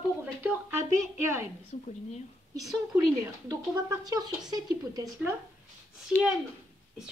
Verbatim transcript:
rapport aux vecteurs A B et A M. Ils sont collinaires. Ils sont collinaires. Donc on va partir sur cette hypothèse-là. Si M